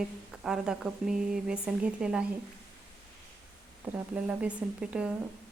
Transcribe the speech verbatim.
एक अर्धा कप मी बेसन घेतलेलं आहे. तर आपल्याला बेसन पीठ